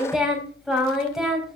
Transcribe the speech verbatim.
Down, falling down.